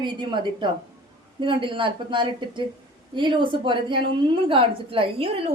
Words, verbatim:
വീതി മതി കേട്ടോ. ഇത് കണ്ടില്ല നാല്പത്തിനാല് ഇട്ടിട്ട് ഈ ലൂസ് പോലെ. ഇത് ഞാൻ ഒന്നും കാണിച്ചിട്ടില്ല. ഈ ഒരു